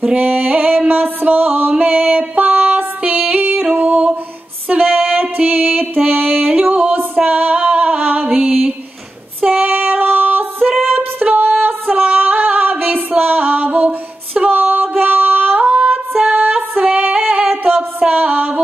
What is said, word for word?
Prema svome pastiru, svetitelju Savi, celo srpstvo slavi slavu svoga Oca Svetog Savu.